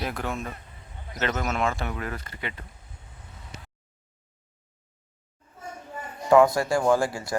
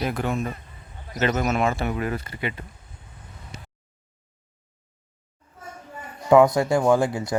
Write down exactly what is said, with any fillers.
ఇదే గ్రౌండ్. ఇక్కడ పోయి మనం ఆడతాం ఇప్పుడు ఈరోజు క్రికెట్. టాస్ అయితే వాళ్ళే గెలిచారు.